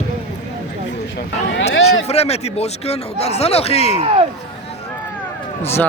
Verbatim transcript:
شوف رمتي بوزكن ودار زنخي